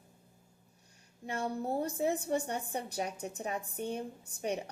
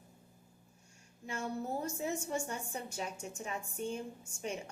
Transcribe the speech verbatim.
Now Moses was not subjected to that same spirit